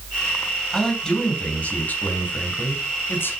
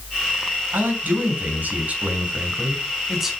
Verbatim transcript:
I like doing things, he explained frankly. It's